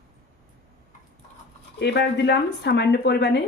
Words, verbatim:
এবার দিলাম সামান্য পরিমাণে